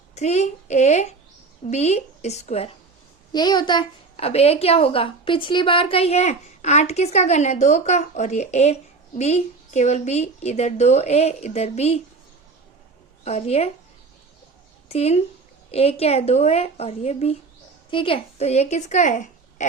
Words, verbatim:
Three A B square, यही होता है। अब ए क्या होगा, पिछली बार का ही है, आठ किसका घन है, दो का, और ये ए, बी केवल बी, इधर दो ए इधर बी, और ये तीन ए क्या है, दो है, और ये बी, ठीक है। तो ये किसका है,